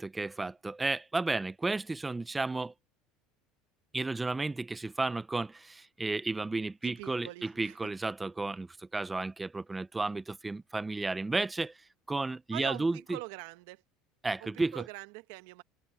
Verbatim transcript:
Che hai fatto. E va bene, questi son diciamo i ragionamenti che si fanno con, ehm, i bambini I piccoli piccoli. i piccoli, esatto, con in questo caso anche proprio nel tuo ambito fim familiare. Invece con gli Poi ho un adulti piccolo grande. Ho ecco, il un piccolo picco grande che è mio ma